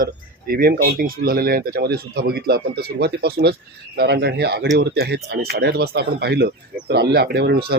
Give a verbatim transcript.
E V M counting सुरू झालेलं आहे, त्याच्यामध्ये सुद्धा बघितलं आपण तर सुरुवातीपासूनच नारायण राणे हे आघाडीवरती आहेत आणि साडेआठ वाजता आपण पाहिलं तर आलेल्या आकडेवारीनुसार